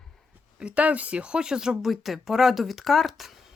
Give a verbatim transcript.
Вітаю всіх! Хочу зробити пораду від карт